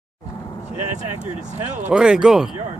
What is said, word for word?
Yeah, it's accurate as hell. Okay, go. Yard.